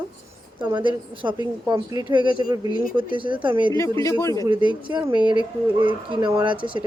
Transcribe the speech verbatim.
তো আমাদের shopping complete হয়ে গেছে, এবার বিলিং করতে এসেছে। তো আমি এদিকে ঘুরে দেখছি আর মেয়ের একটু কী নেওয়ার আছে সেটা